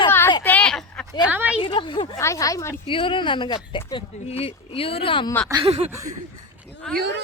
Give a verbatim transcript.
ಇವರು ನನಗತ್ತೆ, ಇವರು ಅಮ್ಮ, ಇವರು